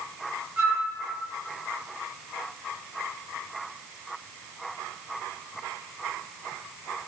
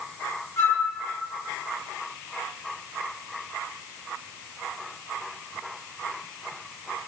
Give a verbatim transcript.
(no speech)